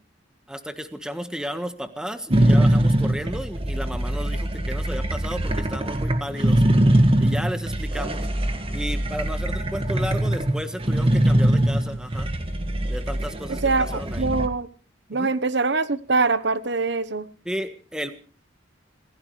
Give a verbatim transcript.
Hasta que escuchamos que llegaron los papás y ya bajamos corriendo y, y la mamá nos dijo que qué nos había pasado porque estábamos muy pálidos. Y ya les explicamos. Y para no hacerte el cuento largo, después se tuvieron que cambiar de casa, ajá, de tantas O cosas que sea, pasaron ahí. no, los Ujú. empezaron a asustar aparte de eso. Sí, el,